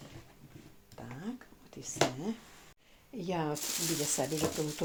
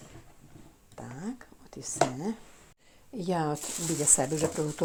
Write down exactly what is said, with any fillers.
Так, от і все. Я біля себе вже приготувала